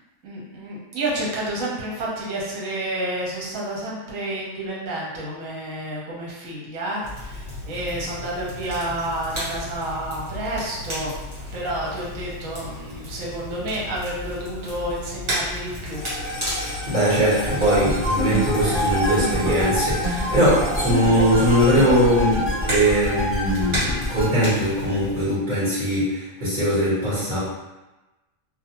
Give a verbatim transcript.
Mh-mh. Io ho cercato sempre infatti di essere so' stata sempre indipendente come come figlia e so' andata via da casa presto, però ti ho detto, mhmm, secondo me avrebbero dovuto insegnarmi di più. Beh certo, poi ovviamente queste sono due esperienze, però sono, sono davvero ehm, contento che comunque tu pensi queste cose del passato